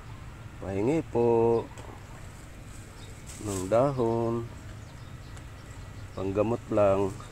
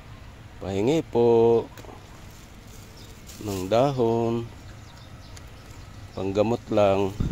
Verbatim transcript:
Pahingi po ng dahon, panggamot lang.